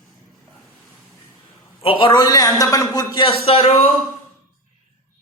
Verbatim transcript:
ఒక రోజులో ఎంత పని పూర్తి చేస్తారు?